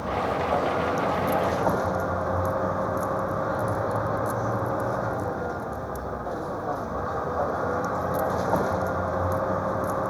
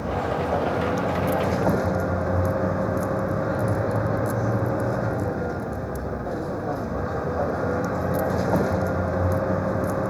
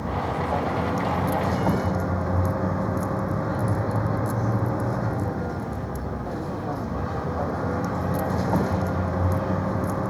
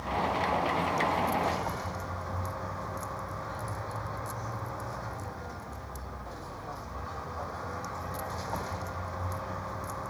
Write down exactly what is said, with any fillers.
(no speech)